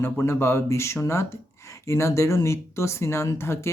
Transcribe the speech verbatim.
অন্নপূর্ণা, বাবা বিশ্বনাথ, এনাদেরও নিত্য স্নান থাকে।